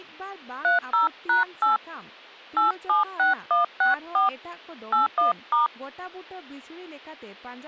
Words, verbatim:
ᱢᱤᱫᱵᱟᱨ ᱵᱟᱝ ᱟᱯᱚᱛᱛᱤᱭᱟᱱ ᱥᱟᱠᱟᱢ ᱛᱩᱞᱟᱹᱡᱚᱠᱷᱟ ᱟᱱᱟᱜ ᱟᱨᱦᱚᱸ ᱮᱴᱟᱜ ᱠᱚᱫᱚ ᱢᱤᱫᱴᱟᱝ ᱜᱚᱴᱟᱵᱩᱴᱟᱹ ᱵᱤᱥᱲᱤ ᱞᱮᱠᱟᱛᱮ ᱯᱟᱸᱡᱟ